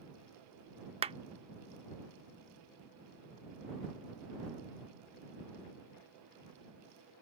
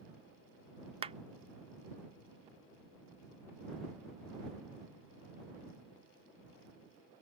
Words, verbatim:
(no speech)